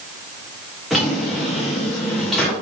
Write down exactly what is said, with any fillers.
(no speech)